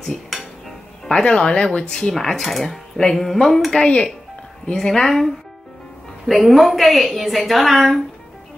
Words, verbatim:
字，擺得耐咧會黐埋一齊啊！檸檬雞翼完成啦，檸檬雞翼完成咗啦。